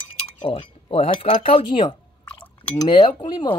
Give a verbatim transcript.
Ó, ó, vai ficar caldinho, ó. Mel com limão.